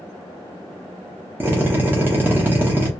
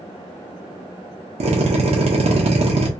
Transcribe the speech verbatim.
(no speech)